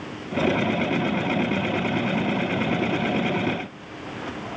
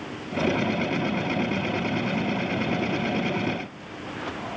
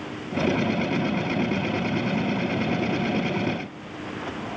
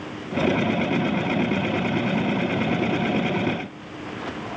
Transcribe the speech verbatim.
(no speech)